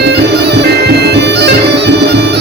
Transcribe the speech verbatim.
(no speech)